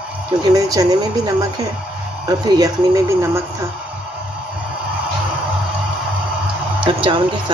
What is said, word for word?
क्योंकि मेरे चने में भी नमक है और फिर यखनी में भी नमक था। अब चावल के साथ